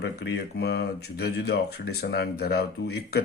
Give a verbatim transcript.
પ્રક્રિયકમાં જુદા જુદા ઓક્સિડેશન આંક ધરાવતું એક જ